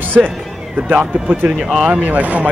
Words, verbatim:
Sick. The doctor puts it in your arm and you're like, oh my